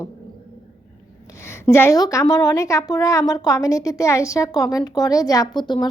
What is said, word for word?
যাই হোক, আমার অনেক আপুরা আমার কমিউনিটিতে আইসা কমেন্ট করে যে আপু তোমার